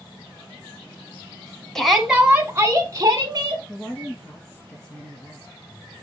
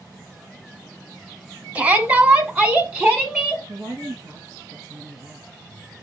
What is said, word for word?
Ten dollars? Are you kidding me? Why didn't you